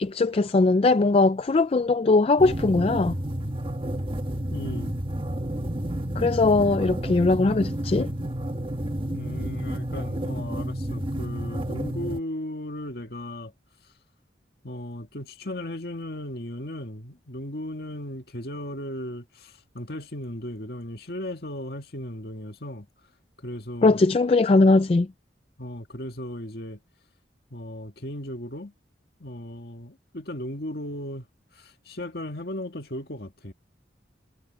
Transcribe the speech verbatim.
익숙했었는데 뭔가 그룹 운동도 하고 싶은 거야. 음. 그래서 이렇게 연락을 하게 됐지. 음, 그러니까 어, 알았어. 그 농구를 내가 어, 좀 추천을 해주는 이유는 농구는 계절을 안 탈 수 있는 운동이거든. 왜냐면 실내에서 할 수 있는 운동이어서 그래서 그렇지, 충분히 가능하지. 어 그래서 이제 어 개인적으로 어 일단 농구로 시작을 해보는 것도 좋을 것 같아.